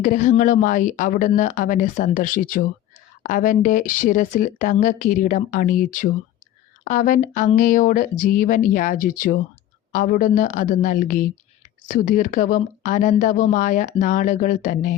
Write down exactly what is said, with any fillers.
ഗ്രഹങ്ങളുമായി അവിടുന്ന് അവനെ സന്ദർശിച്ചു. അവൻ്റെ ശിരസിൽ തങ്കക്കിരീടം അണിയിച്ചു. അവൻ അങ്ങയോട് ജീവൻ യാചിച്ചു. അവിടുന്ന് അത് നൽകി. സുദീർഘവും അനന്തവുമായ നാളുകൾ തന്നെ.